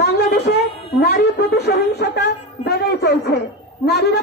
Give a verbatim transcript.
বাংলাদেশে নারী প্রতি সহিংসতা বেড়েই চলছে। নারীরা